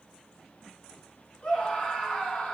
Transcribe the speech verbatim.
(no speech)